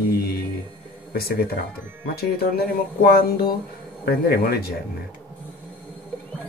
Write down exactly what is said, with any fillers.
queste vetrate, ma ci ritorneremo quando prenderemo le gemme.